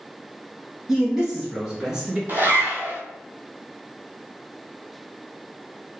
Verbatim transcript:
Y en Missus Rosebreast